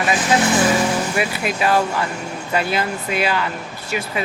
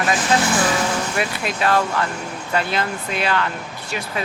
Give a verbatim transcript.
მაგალითად ვერ ხედავ ან ძალიან მზეა ან